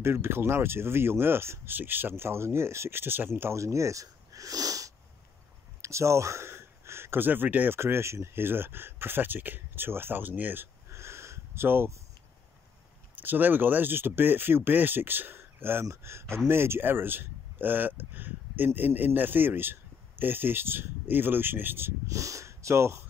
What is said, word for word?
biblical narrative of a young earth, six to seven thousand years, six to seven thousand years. So, because every day of creation is a prophetic to a thousand years. So, so there we go. There's just a ba few basics um, of major errors uh, in, in in their theories. Atheists, evolutionists. So